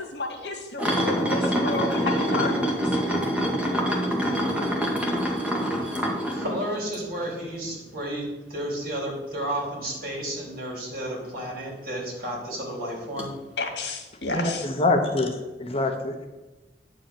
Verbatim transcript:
This is my history. Polaris is where he's where he, there's the other. They're off in space, and there's the other planet that's got this other life form. Yes. Exactly. Exactly.